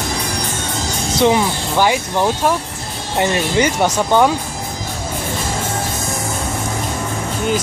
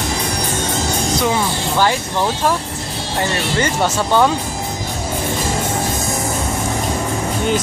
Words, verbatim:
zum Whitewater, eine Wildwasserbahn.